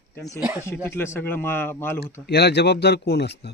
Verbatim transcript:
त्यांच्या शेतीतलं सगळं मा माल होतं. याला जबाबदार कोण असणार?